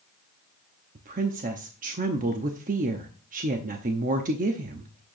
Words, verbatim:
The princess trembled with fear. She had nothing more to give him.